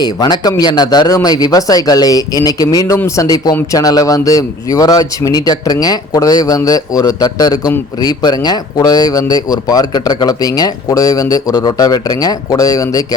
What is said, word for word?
வணக்கம் என தருமை விவசாயிகளே, இன்னைக்கு மீண்டும் சந்திப்போம் சேனலில் வந்து யுவராஜ் மினி டிராக்டருங்க, கூடவே வந்து ஒரு தட்டருக்கும் ரீப்பருங்க, கூடவே வந்து ஒரு பார்க்கற்ற கலப்பைங்க, கூடவே வந்து ஒரு ரொட்டாவேட்டருங்க, கூடவே வந்து